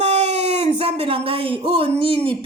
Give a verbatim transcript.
nzambe na ngai o nini